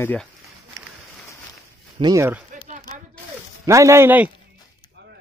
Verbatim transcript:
दिया नहीं यार, नहीं नहीं नहीं